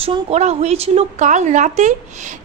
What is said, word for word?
ধর্ষণ করা হয়েছিল কাল রাতে।